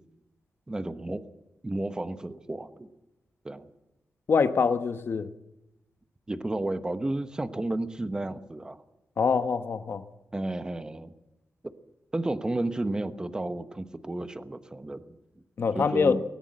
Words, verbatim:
那种模模仿者化的这样。外包就是，也不算外包，就是像同人志那样子啊。哦哦哦哦。哎哎，但这种同人志没有得到藤子不二雄的承认。那、哦、他没有。